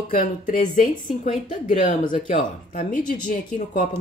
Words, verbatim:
colocando trezentos e cinquenta gramas aqui, ó. Tá medidinho aqui no copo